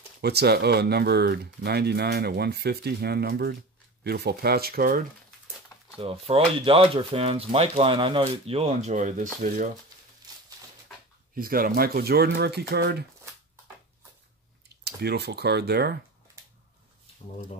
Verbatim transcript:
What's that? Oh, numbered ninety-nine of one fifty, hand numbered. Beautiful patch card. So for all you Dodger fans, Mike Line, I know you'll enjoy this video. He's got a Michael Jordan rookie card. Beautiful card there.